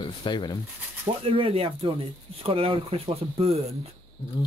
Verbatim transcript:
Saving them. What they really have done is just got a load of Christmas and burned. Mm.